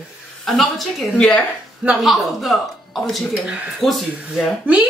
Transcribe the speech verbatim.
Another chicken? Yeah. Not me. Half though. of the other chicken. Of course you, yeah. Me?